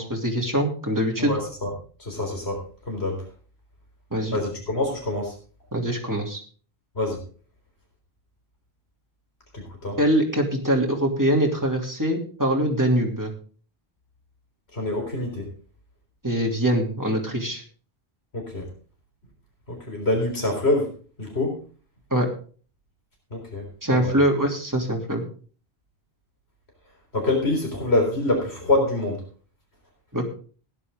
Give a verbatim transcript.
se pose des questions, comme d'habitude. Ouais, c'est ça. C'est ça, c'est ça. Comme d'hab. Vas-y, Vas-y, tu commences ou je commence? vas-y, je commence. Vas-y, je t'écoute, hein. Quelle capitale européenne est traversée par le Danube? J'en ai aucune idée. Et Vienne, en Autriche. Ok. Ok. Danube, c'est un fleuve, du coup? Ouais, Ok. c'est un fleuve. Ouais, c'est ça, c'est un fleuve. Dans quel pays se trouve la ville la plus froide du monde? Bah,